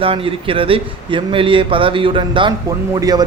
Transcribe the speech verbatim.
தான் இருக்கிறது. எம்எல்ஏ பதவியுடன் தான் பொன்முடி அவர்